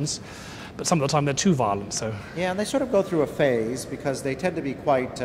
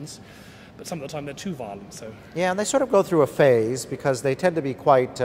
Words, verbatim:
but some of the time they're too violent. So yeah, and they sort of go through a phase because they tend to be quite